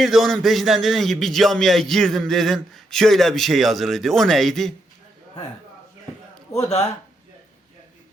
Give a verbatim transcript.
Bir de onun peşinden dedin ki bir camiye girdim dedin. Şöyle bir şey yazılıydı. O neydi? He. O da